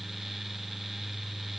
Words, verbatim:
(no speech)